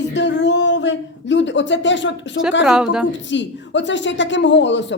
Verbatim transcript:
Здорове, люди, оце те, що, що кажуть покупці. Оце ще й таким голосом.